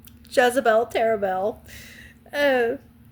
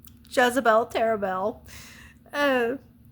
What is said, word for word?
Jezebel Terabelle. Uh,